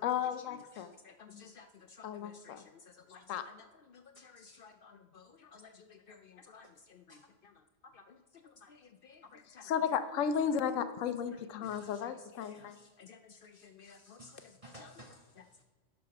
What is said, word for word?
Alexa, I was just asking the Trump administration says it likes another military strike on a boat, allegedly carrying drugs in So they got pralines and I got praline pecans, so that's the same thing. A demonstration made up mostly of